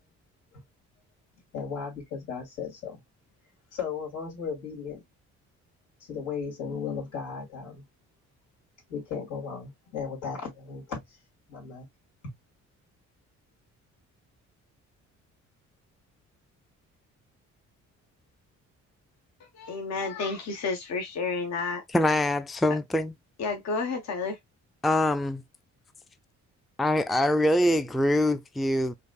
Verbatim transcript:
And why? Because God said so. So as long as we're obedient to the ways and the will of God, um, we can't go wrong. And with that, I relinquish my mic. Amen. Thank you, sis, for sharing that. Can I add something? Yeah, go ahead, Tyler. Um, I I really agree with you